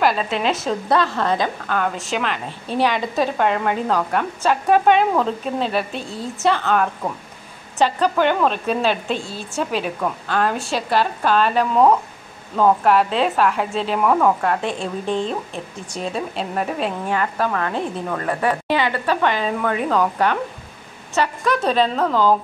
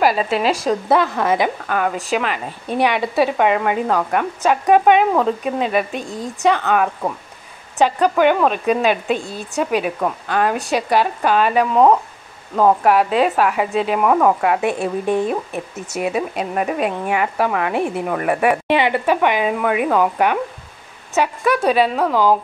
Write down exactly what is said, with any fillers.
ഫലത്തിന് ശുദ്ധാഹാരം ആവശ്യമാണ്. ഇനി അടുത്തൊരു പഴമൊഴി നോക്കാം. ചക്കപ്പഴം മുറിക്കുന്നിടത്ത് ഈച്ച ആർക്കും, ചക്കപ്പഴം മുറിക്കുന്നിടത്ത് ഈച്ച പെരുക്കും. ആവശ്യക്കാർ കാലമോ നോക്കാതെ സാഹചര്യമോ നോക്കാതെ എവിടെയും എത്തിച്ചേരും എന്നൊരു വ്യംഗ്യാർത്ഥമാണ് ഇതിനുള്ളത്. ഇനി അടുത്ത പഴമൊഴി നോക്കാം. ചക്ക തുരന്ന് നോ